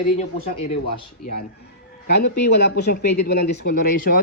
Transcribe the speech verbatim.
Pwede nyo po siyang i-rewash. Yan. Canopy, wala po siyang faded, walang discoloration.